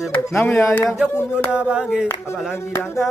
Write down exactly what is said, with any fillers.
Namu yaya. Nje kunyona bange abalangira.